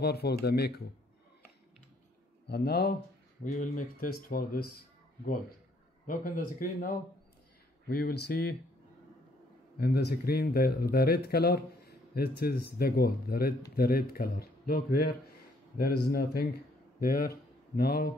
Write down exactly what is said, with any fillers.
for the macro. And now we will make test for this gold. Look on the screen now. We will see in the screen the, the red color. It is the gold, the red, the red color. Look there, there is nothing there now.